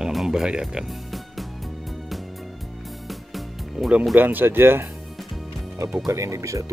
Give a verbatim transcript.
sangat membahayakan. Mudah-mudahan saja alpukat ini bisa